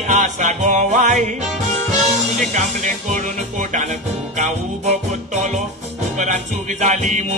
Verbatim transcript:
asa go wai ni kamlen korun kotan ku ka ubo kotolo uparan sugi zali